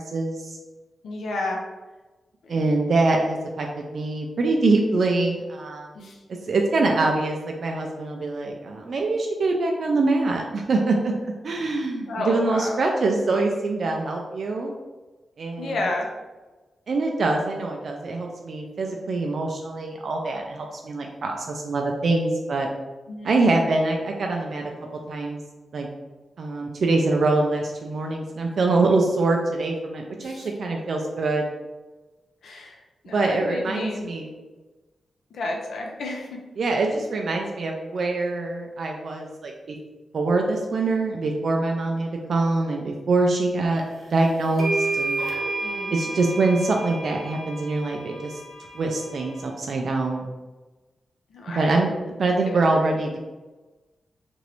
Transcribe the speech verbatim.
Yeah. and that has affected me pretty deeply. Um, it's it's kinda obvious, like, my husband will be like, "Uh, maybe you should get it back on the mat. Doing Oh, those wow. stretches always seem to help you," and Yeah. and it does, I know it does. It helps me physically, emotionally, all that. It helps me, like, process a lot of things, but I Mhm. have been I I got on the mat a couple times, like, um, two days in a row the last two mornings, and I'm feeling a little sore today from it, which actually kinda feels good. No, But it it made reminds me me Go ahead, sorry. Yeah, it just reminds me of where I was, like, before this winter and before my mom had to come and before she got diagnosed, and it's Mm. just when something like that happens in your life, it just twists things upside down. No, But I I'm but I think can we're all agree. ready to